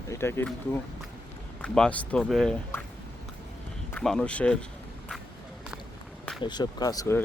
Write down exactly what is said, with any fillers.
এটা কিন্তু বাস্তবে মানুষের এসব কাজ করে